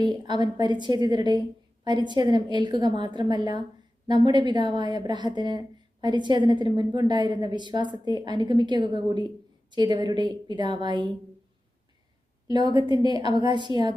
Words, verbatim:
അവൻ പരിച്ഛേദിതരുടെ പരിച്ഛേദനം ഏൽക്കുക മാത്രമല്ല, നമ്മുടെ പിതാവായ അബ്രാഹത്തിന് പരിച്ഛേദനത്തിന് മുൻപുണ്ടായിരുന്ന വിശ്വാസത്തെ അനുഗമിക്കുക കൂടി ചെയ്തവരുടെ പിതാവായി. ലോകത്തിൻ്റെ അവകാശിയാകും